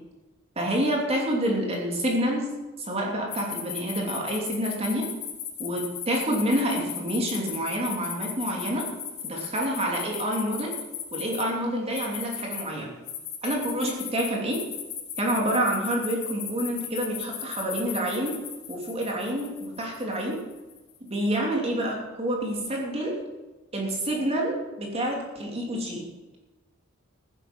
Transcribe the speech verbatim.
فهي بتاخد السيجنالز سواء بقى بتاعت البني ادم او اي سيجنال تانية وتاخد منها انفورميشنز معينه ومعلومات معينه تدخلها على اي اي موديل، والاي اي موديل ده يعمل لك حاجه معينه. انا البروجكت بتاعي كان ايه؟ كان عباره عن هاردوير كومبوننت كده بيتحط حوالين العين وفوق العين وتحت العين. بيعمل ايه بقى؟ هو بيسجل السيجنال بتاعت الاي او جي.